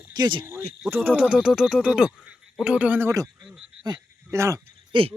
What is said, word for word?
কি হয়েছে? ওটো ওটো ওটো ওটো ওটো ওটো ওটো ওটো ওটো ওটো ওটো হ্যাঁ, এ দাঁড়াও, এই